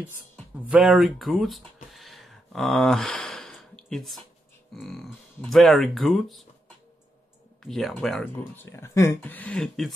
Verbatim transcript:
It's very good. Uh, it's very good. Yeah, very good. Yeah, it's